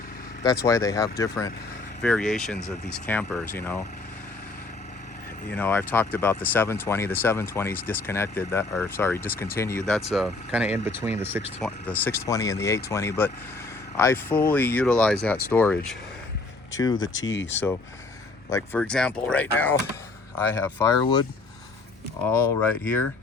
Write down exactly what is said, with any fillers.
That's why they have different variations of these campers, you know. You know, I've talked about the seven twenty. The seven twenty is disconnected, that, or sorry, discontinued. That's uh, kind of in between the six twenty and the eight twenty, but I fully utilize that storage to the T. So, like for example, right now, I have firewood all right here.